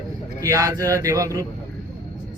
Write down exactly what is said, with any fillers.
की आज देवा ग्रुप